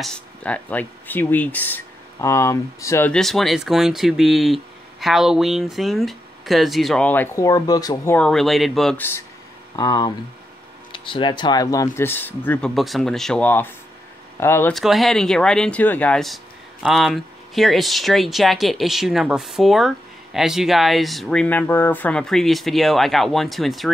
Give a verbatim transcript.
uh, like few weeks. Um, so this one is going to be Halloween themed, because these are all like horror books or horror related books. Um, so that's how I lumped this group of books I'm going to show off. Uh, let's go ahead and get right into it, guys. Um, here is Straight Jacket issue number four. As you guys remember from a previous video, I got one, two, and three.